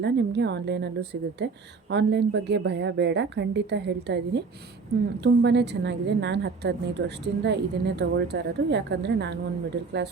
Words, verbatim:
ನಿಮಗೆ ಆನ್ಲೈನಲ್ಲೂ ಸಿಗುತ್ತೆ. ಆನ್ಲೈನ್ ಬಗ್ಗೆ ಭಯ ಬೇಡ, ಖಂಡಿತ ಹೇಳ್ತಾ ಇದ್ದೀನಿ. ತುಂಬಾ ಚೆನ್ನಾಗಿದೆ. ನಾನು ಹತ್ತು ಹದಿನೈದು ವರ್ಷದಿಂದ ಇದನ್ನೇ ತೊಗೊಳ್ತಾ ಇರೋದು. ಯಾಕಂದರೆ ನಾನು ಒಂದು ಮಿಡಲ್ ಕ್ಲಾಸ್